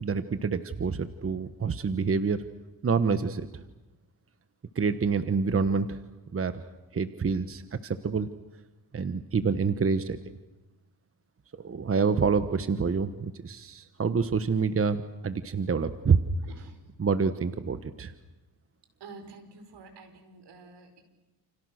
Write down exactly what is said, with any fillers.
The repeated exposure to hostile behavior normalizes it, creating an environment where hate feels acceptable and even encouraged, I think. So I have a follow-up question for you, which is how do social media addiction develop? What do you think about it? Uh, thank you for adding uh,